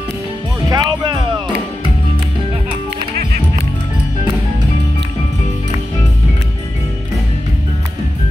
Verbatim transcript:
More cowbell.